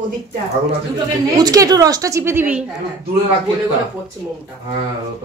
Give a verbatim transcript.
ওদিকটা উচকে একটু রসটা চিপে দিবি দূরে রাখলে পড়ছে মোমটা। হ্যাঁ